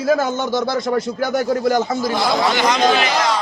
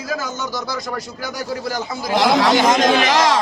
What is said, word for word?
আল্লাহর দরবারে সবাই শুকরিয়া আদায় করি বলে আলহামদুলিল্লাহ।